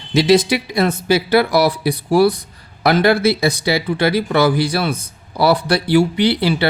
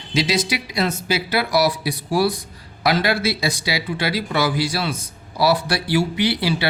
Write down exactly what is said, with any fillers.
The District Inspector of Schools under the statutory provisions of the U P Inter